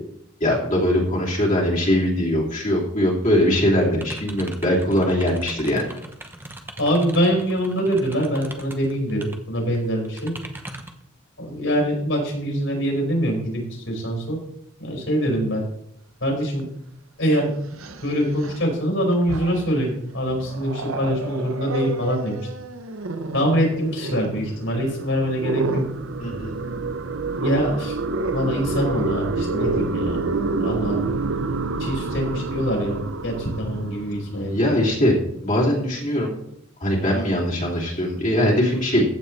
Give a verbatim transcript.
Ya bu da böyle konuşuyordu hani bir şey bildiği yok, şu yok, bu yok, böyle bir şeyler demiş. Bilmiyorum belki kulağına gelmiştir yani. Abi ben yanımda dediler. Ben sana demeyeyim dedim. Buna benzer bir şey. Yani bak şimdi yüzüne diye de demiyorum. Gidip istiyorsan sor. Yani şey dedim ben. Kardeşim eğer böyle konuşacaksanız adamın yüzüne söyleyin. Adam sizinle bir şey paylaşmak zorunda değil falan demiştim. Tahmin ettiğim kişiler büyük ihtimalle isim vermene gerek yok. Ya bana insan bana abi işte ne diyeyim ya. Valla çiğ süt emmiş diyorlar ya. Gerçekten onun gibi bir İsmail. Ya işte bazen düşünüyorum hani ben mi yanlış anlaşılıyorum diye. Yani hedefim şey